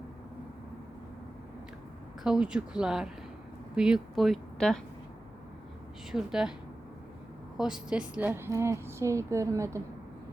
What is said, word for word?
Kavucuklar büyük boyutta. Şurada hostesler. He, şey görmedim.